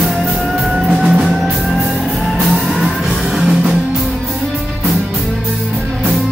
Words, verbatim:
(no speech)